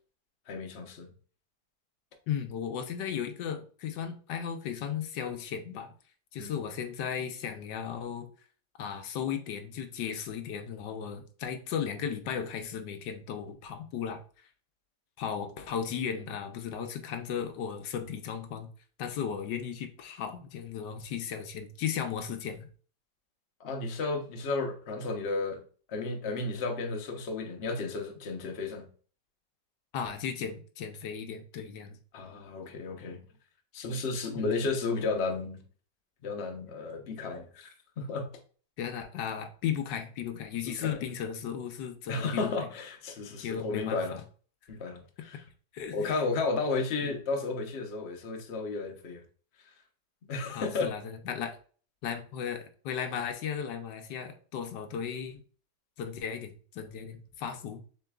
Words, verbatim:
还没尝试。嗯，我我现在有一个可以算爱好，可以算消遣吧，就是嗯我现在想要啊、瘦一点，就结实一点，然后我在这两个礼拜有开始每天都跑步啦，跑跑几远啊，不知道是看着我身体状况，但是我愿意去跑这样子哦，去消遣，去消磨时间的。啊，你是要你是要燃烧你的，I mean I mean 你是要变得瘦瘦一点，你要减身减减肥上啊，就减减肥一点，对，这样子。啊？OK OK，是不是食马来西亚食物比较难比较难呃避开？对啊，啊，避不开，避不开，尤其是避开。冰城食物是真的避不开，是是是，我就没有明白了，办法。明白了。我看我看我到回去，到时候回去的时候，我也是会吃到越来越肥的。啊，是啦，是啦，那来来回回来马来西亚，来马来西亚多少都会增加一点，增加一点发福。